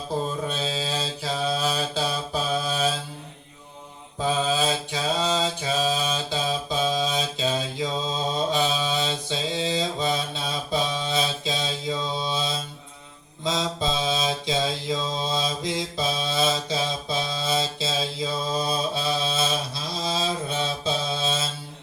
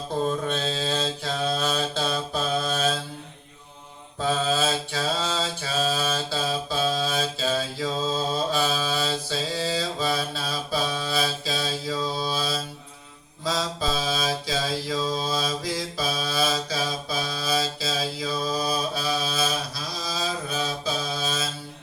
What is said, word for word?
ปุเรชาตปันปัจฉาชาตปัจจโยอาเสวนาปัจจโยมะปัจจโยวิปากปัจจโยอาหารปัน